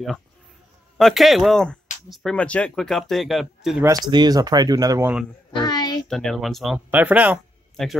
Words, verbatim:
Yeah. Okay, well, that's pretty much it. Quick update. Got to do the rest of these. I'll probably do another one when we're Bye. done the other one as well. Bye for now. Thanks for